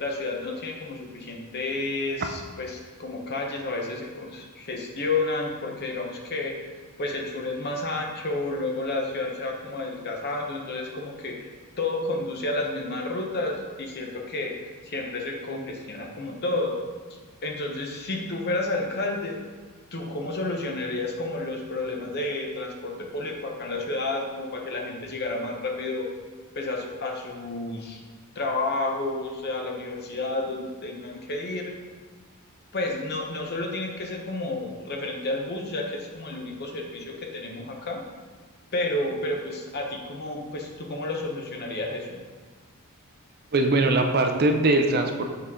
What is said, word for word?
La ciudad no tiene como suficientes, pues, como calles, a veces se congestionan, porque digamos que pues el sur es más ancho, luego la ciudad se va como desgastando, entonces como que todo conduce a las mismas rutas y siento que siempre se congestiona como todo. Entonces, si tú fueras alcalde, ¿tú cómo solucionarías como los problemas de transporte público acá en la ciudad, como para que la gente llegara más rápido pues, a, su, a sus trabajos, a la universidad, donde tengan que ir? Pues no, no solo tiene que ser como referente al bus, ya que es como el único servicio que tenemos acá, pero, pero pues a ti, ¿cómo, pues, ¿tú cómo lo solucionarías eso? Pues bueno, la parte del transporte